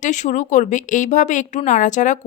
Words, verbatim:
শুরু করবে। এইভাবে একটু নাড়াচাড়া